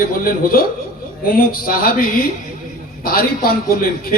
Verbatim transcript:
বললেন হুজুর অমুক সাহাবী তারি পান করলেন।